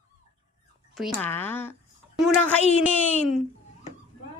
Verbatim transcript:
Pwede nga. Hindi mo nang kainin.